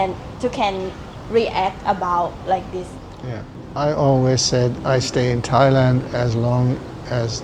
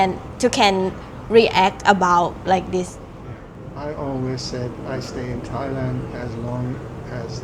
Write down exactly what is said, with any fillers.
and to can react about like this? Yeah, I always said I stay in Thailand as long as